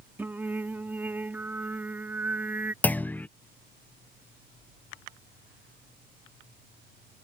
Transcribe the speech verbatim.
(no speech)